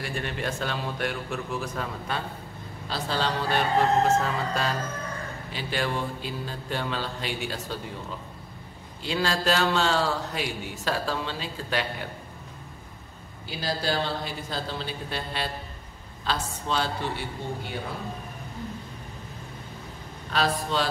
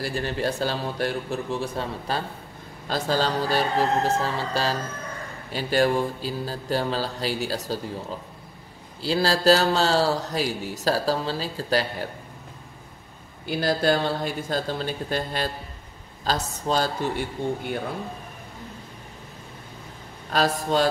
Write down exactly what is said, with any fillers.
Nabi assalamualaikum warahmatullahi keselamatan. Assalamualaikum warahmatullahi keselamatan. Endawuh inna damal haidi aswadu yurah. Inna damal haidi sak temene ketehet. Inna damal haidi sak temene ketehet aswadu iku ireng. Aswadu